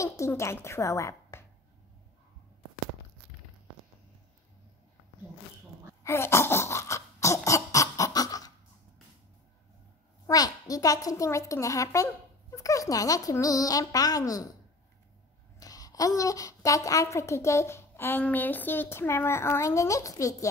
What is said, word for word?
think I'd throw up. What? You thought something was gonna happen? Of course not, not to me, I'm Bonnie. Anyway, that's all for today, and we'll see you tomorrow or in the next video.